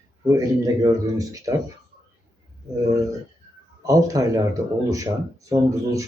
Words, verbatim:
Bu elimde gördüğünüz kitap altı aylarda oluşan son buzul